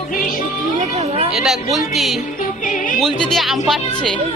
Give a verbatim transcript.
এটা গুলতি গুলতি দিয়ে আম পাচ্ছে।